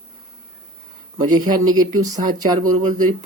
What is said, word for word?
म्हणजे ह्या निगेटिव्ह सहा चार बरोबर जरी